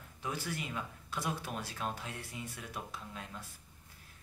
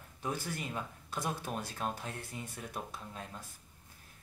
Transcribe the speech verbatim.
ドイツ人は家族との時間を大切にすると考えます。